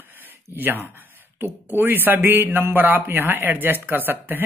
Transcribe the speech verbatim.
यहाँ। तो कोई सा भी नंबर आप यहाँ एडजस्ट कर सकते हैं।